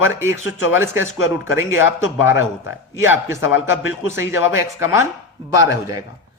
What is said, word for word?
पर एक सौ चौवालीस का स्क्वायर रूट करेंगे आप तो बारह होता है। ये आपके सवाल का बिल्कुल सही जवाब है, एक्स का मान बारह हो जाएगा।